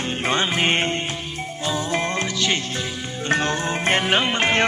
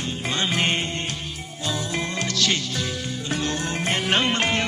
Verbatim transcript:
loan nè ó chỉ ngô miền nắng mất